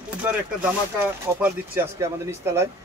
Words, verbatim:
পূজার একটা ধামাকা অফার দিচ্ছি আজকে আমাদের নিচতলায়।